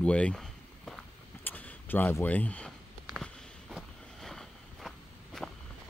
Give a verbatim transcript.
way driveway.